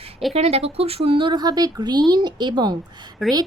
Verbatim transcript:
এখানে দেখো খুব সুন্দরভাবে গ্রিন এবং রেড